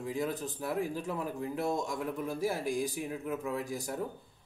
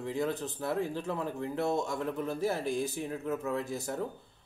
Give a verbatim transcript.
వీడియోలో చూస్తున్నారు. ఇందులో మనకు విండో అవైలబుల్ ఉంది అండ్ ఏసీ యూనిట్ కూడా ప్రొవైడ్ చేశారు.